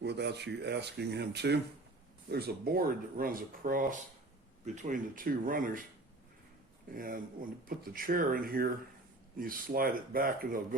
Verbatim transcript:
without you asking him to. There's a board that runs across between the two runners, and when you put the chair in here, you slide it back and it'll go